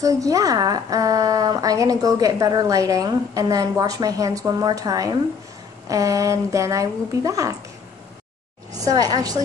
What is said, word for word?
So yeah, um, I'm gonna go get better lighting and then wash my hands one more time, and then I will be back. So I actually